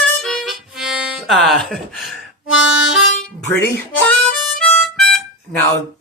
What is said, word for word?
Uh, pretty. Now,